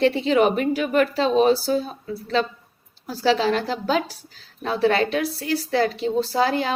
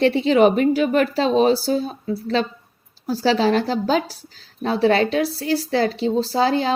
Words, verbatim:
कहती कि रॉबिन जो बर्ड था वो ऑल्सो मतलब उसका गाना था, but now the writer says that कि वो सारी